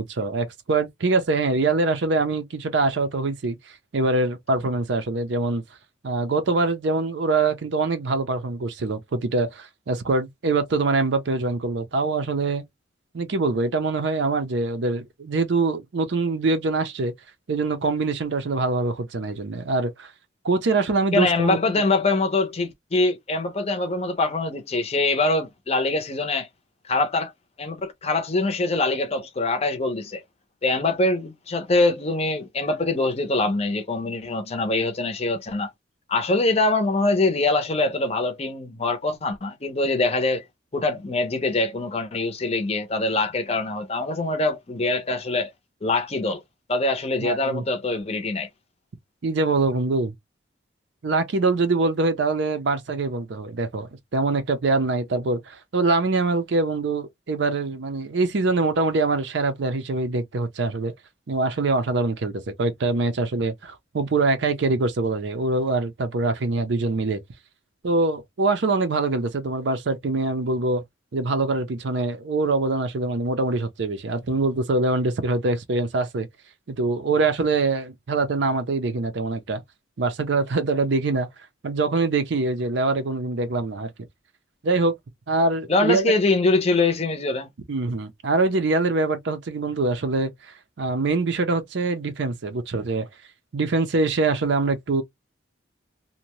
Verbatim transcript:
বুঝছো, x squad ঠিক আছে। হ্যাঁ, রিয়ালের আসলে আমি কিছুটা আশাহত হয়েছি এবারের পারফরমেন্স আসলে। যেমন আহ, গতবার যেমন ওরা কিন্তু অনেক ভালো পারফর্ম করছিল প্রতিটা স্কোয়াড। এবার তো তোমার এমবাপ্পেও জয়েন করলো, তাও আসলে মানে কি বলবো, এটা মনে হয় আমার যে ওদের যেহেতু নতুন দুই একজন আসছে, এই জন্য কম্বিনেশনটা আসলে ভালোভাবে হচ্ছে না এই জন্য। আর কোচের আসলে আমি কেন দোষ দিব। এমবাপ্পে তো এমবাপ্পের মতো ঠিক কি, এমবাপ্পে তো এমবাপ্পের মতো পারফরমেন্স দিচ্ছে সে এবারও লা লিগা সিজনে। খারাপ তার এমবাপ্পে খারাপ সিজনে সে হচ্ছে লা লিগা টপ স্কোরার, আঠাশ গোল দিছে। তো এমবাপ্পের সাথে তুমি এমবাপ্পেকে দোষ দিয়ে তো লাভ নাই যে কম্বিনেশন হচ্ছে না বা এই হচ্ছে না সেই হচ্ছে না। আসলে যেটা আমার মনে হয় যে রিয়াল আসলে এতটা ভালো টিম হওয়ার কথা না, কিন্তু ওই যে দেখা যায় হুটহাট ম্যাচ জিতে যায় কোনো কারণে ইউসিএল এ গিয়ে, তাদের লাকের কারণে হয়তো। আমার কাছে মনে হয় এটা রিয়াল একটা আসলে লাকি দল, তাদের আসলে জেতার মতো এত এবিলিটি নাই। কি যে বলো বন্ধু, লাকি দল যদি বলতে হয় তাহলে বার্সাকে বলতে হবে। দেখো তেমন একটা প্লেয়ার নাই। তারপর তো লামিন ইয়ামালকে বন্ধু এবারের মানে এই সিজনে মোটামুটি আমার সেরা প্লেয়ার হিসেবেই দেখতে হচ্ছে আসলে। ও আসলে অসাধারণ খেলতেছে, কয়েকটা ম্যাচ আসলে ও পুরো একাই ক্যারি করছে বলা যায়। ও আর তারপর রাফিনিয়া দুইজন মিলে, তো ও আসলে অনেক ভালো খেলতেছে। তোমার বার্সার টিমে আমি বলবো যে ভালো করার পিছনে ওর অবদান আসলে মানে মোটামুটি সবচেয়ে বেশি। আর তুমি বলতেছো লেভানডস্কির হয়তো এক্সপিরিয়েন্স আছে, কিন্তু ওরে আসলে খেলাতে নামাতেই দেখি না তেমন একটা। বার্সা খেলাতে হয়তো এটা দেখি না, বাট যখনই দেখি ওই যে লেভারে কোনোদিন দেখলাম না আর কি। যাই হোক। আর লেভানডস্কি রিয়ালের যে ইনজুরি ছিল এই সেমিসিওরে। হম হম আর ওই যে রিয়ালের ব্যাপারটা হচ্ছে কি বন্ধু, আসলে মেইন বিষয়টা হচ্ছে ডিফেন্সে, বুঝছো, যে ডিফেন্সে এসে আসলে আমরা একটু